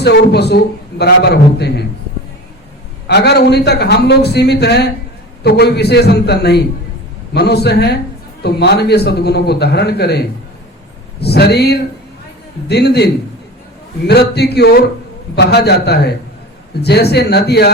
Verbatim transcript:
और पशु बराबर होते हैं। अगर उन्हीं तक हम लोग सीमित हैं तो कोई विशेष अंतर नहीं। मनुष्य हैं तो मानवीय सद्गुणों को धारण करें। शरीर दिन दिन मृत्यु की ओर बहा जाता है। जैसे नदियां